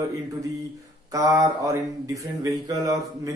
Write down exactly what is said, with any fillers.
into the car or in different vehicle or